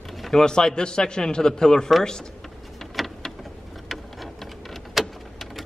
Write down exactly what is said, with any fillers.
You want to slide this section into the pillar first.